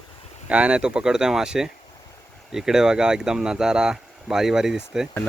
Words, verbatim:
काय नाही तो पकडतोय मासे. इकडे बघा एकदम नजारा भारी भारी दिसतोय.